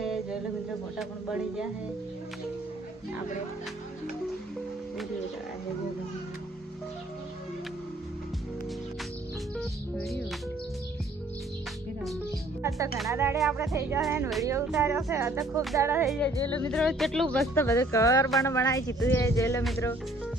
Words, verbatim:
જોઈ લો મિત્રો ફોટા પણ બળી ગયા છે આપણે વિડીયો આવે જો વિડીયો તો ઘણા દાડે આપણે થઈ જાય ને વિડીયો ઉતાર્યો છે આ તો ખૂબ દાડા થઈ જાય જોઈ લો મિત્રો કેટલું મસ્ત બધું કલર પણ બનાવી દીધું છે જોઈ લો મિત્રો